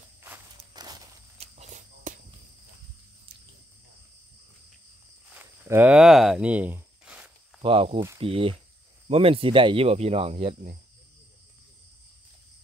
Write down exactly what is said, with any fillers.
เออนี่พ่อครูปีโมเมนต์สีได้ยี่บ่พี่น้องเฮ็ดนี่